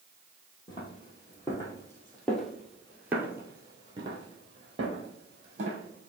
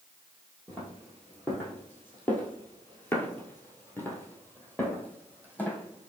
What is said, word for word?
(no speech)